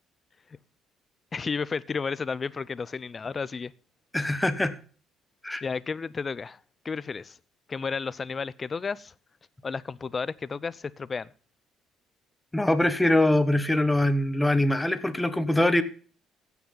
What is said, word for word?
Es que yo me fui el tiro por eso también porque no sé ni nadar, así que. Ya, ¿qué pre- te toca? ¿Qué prefieres? ¿Que mueran los animales que tocas o las computadoras que tocas se estropean? No, prefiero, prefiero los, an- los animales porque los computadores